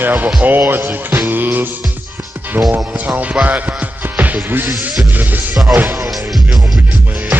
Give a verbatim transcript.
Have an orgy, cuz. Know what I'm talking about? Cause we be sitting in the south, man. We don't be playing